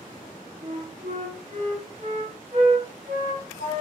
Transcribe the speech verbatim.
(no speech)